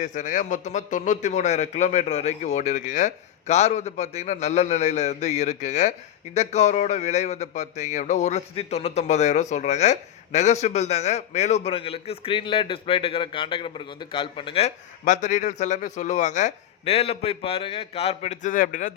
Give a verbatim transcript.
ஸ்டேஷனுங்க. மொத்தமாக தொண்ணூற்றி மூணாயிரம் கிலோமீட்டர் வரைக்கும் ஓடி இருக்குங்க. கார் வந்து பார்த்தீங்கன்னா நல்ல நிலையில் வந்து இருக்குங்க. இந்த காரோட விலை வந்து பார்த்தீங்க அப்படின்னா ஒரு லட்சத்தி தொண்ணூற்றொம்பதாயிரம் ரூபா சொல்கிறாங்க. நெகோசியபிள் தாங்க. மேலும் விவரங்களுக்கு ஸ்க்ரீனில் டிஸ்பிளே இருக்கிற கான்டாக்ட் நம்பருக்கு வந்து கால் பண்ணுங்கள். மற்ற டீட்டெயில்ஸ் எல்லாமே சொல்லுவாங்க. நேரில் போய் பாருங்கள். கார் பிடிச்சது அப்படின்னா